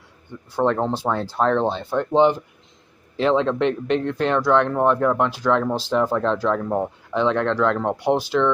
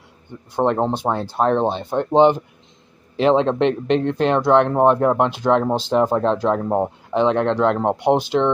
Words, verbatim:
for like almost my entire life. I love, yeah, like a big, big fan of Dragon Ball. I've got a bunch of Dragon Ball stuff. I got Dragon Ball, I like, I got Dragon Ball poster.